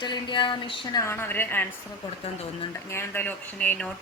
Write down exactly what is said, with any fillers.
Digital India മിഷനാണ് അവർ answer കൊടുത്തെന്ന് തോന്നുന്നുണ്ട്. ഞാൻ എന്തായാലും ഓപ്ഷൻ എ നോട്ട്